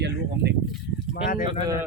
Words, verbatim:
เรียนรู้ของเด็กมาแต่